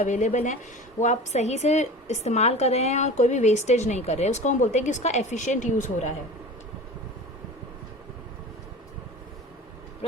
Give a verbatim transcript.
Available है वो आप सही से इस्तेमाल कर रहे हैं और कोई भी वेस्टेज नहीं कर रहे हैं, उसको हम बोलते हैं कि उसका एफिशिएंट यूज हो रहा है।